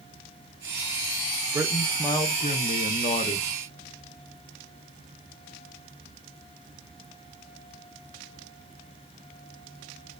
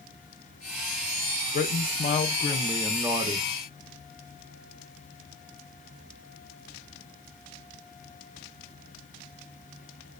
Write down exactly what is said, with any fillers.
Britton smiled grimly and nodded.